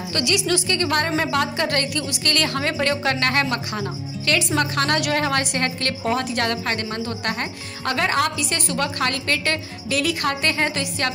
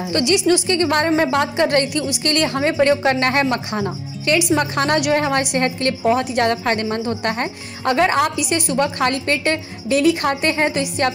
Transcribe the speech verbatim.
तो जिस नुस्खे के बारे में मैं बात कर रही थी उसके लिए हमें प्रयोग करना है मखाना। फ्रेंड्स, मखाना जो है हमारी सेहत के लिए बहुत ही ज़्यादा फायदेमंद होता है। अगर आप इसे सुबह खाली पेट डेली खाते हैं तो इससे आप